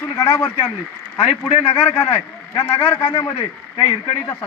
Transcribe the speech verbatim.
गडावरती आणली आणि पुढे नगारखाना आहे. या नगारखान्यामध्ये त्या हिरकणीचा